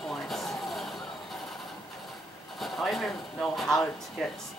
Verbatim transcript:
points. I don't even know how to get